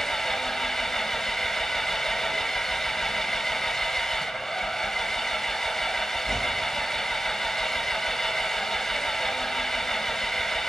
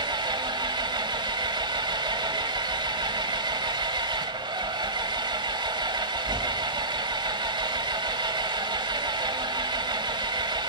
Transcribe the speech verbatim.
(no speech)